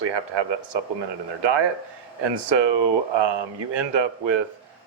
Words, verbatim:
have to have that supplemented in their diet. And so um, you end up with